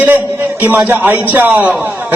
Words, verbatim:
की माझ्या आईच्या